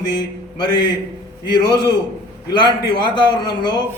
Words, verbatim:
మరి ఈరోజు ఇలాంటి వాతావరణంలో